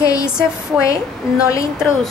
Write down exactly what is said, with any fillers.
que hice fue, no le introducí